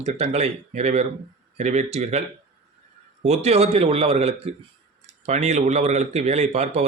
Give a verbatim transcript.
திட்டங்களை நிறைவேறும் நிறைவேற்றுவீர்கள். உத்தியோகத்தில் உள்ளவர்களுக்கு, பணியில் உள்ளவர்களுக்கு, வேலை பார்ப்பவர்